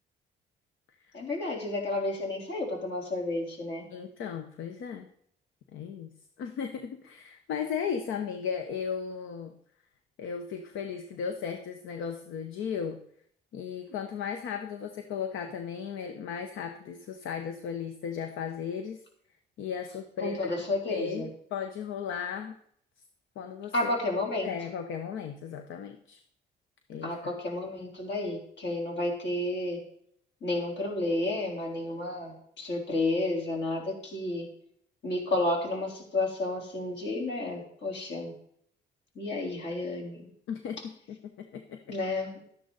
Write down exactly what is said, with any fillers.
É verdade, daquela vez você nem saiu pra tomar sorvete, né? Então, pois é. É isso. Mas é isso, amiga. Eu, eu fico feliz que deu certo esse negócio do deal. E quanto mais rápido você colocar também, me- mais rápido isso sai da sua lista de afazeres. E a Com surpresa toda de certeza. você pode rolar quando A você qualquer momento. quiser, a qualquer momento, exatamente. A Exa- qualquer momento daí. Que aí não vai ter nenhum problema, nenhuma surpresa, nada que me coloque numa situação assim de, né, poxa, e aí, Rayane, né?